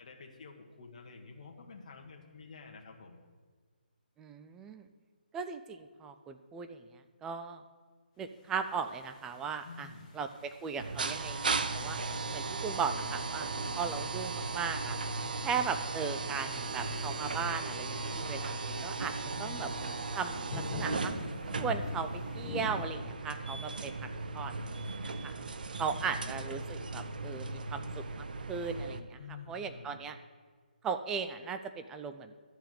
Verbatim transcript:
ไม่ได้ไปเที่ยวกับคุณ อะไรอย่างงี้ ผมว่าก็เป็นทางเลือกที่ไม่แย่นะครับผม อืม ก็จริง ๆ พอคุณพูดอย่างเงี้ย ก็นึกภาพออกเลยนะคะว่า อะ เราจะไปคุยกับเขายังไงดี เพราะว่าเหมือนที่คุณบอกน่ะค่ะว่า พอเรายุ่งมาก ๆ อะ แค่แบบเจอกัน แบบเขามาบ้านอะ เรายังไม่มีเวลาเลย ก็อาจจะต้องแบบทำลักษณะว่า ชวนเขาไปเที่ยว อะไรอย่างเงี้ย พาเขาแบบไปพักผ่อน อะไรอย่างเงี้ยค่ะ เขาอาจจะรู้สึกแบบ เออ มีความสุขมากขึ้น อะไรอย่างเงี้ยค่ะ เพราะว่าอย่างตอนเนี้ย เขาเองอะน่าจะเป็นอารมณ์เหมือน